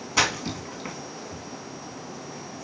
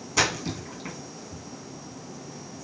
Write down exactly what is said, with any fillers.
(no speech)